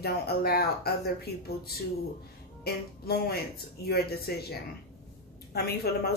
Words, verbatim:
Don't allow other people to influence your decision. I mean, for the most